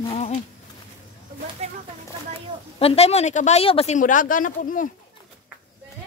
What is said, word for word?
No, eh. Bantay mo ka ng kabayo. Bantay mo ng kabayo, basing mudaga na pud mo.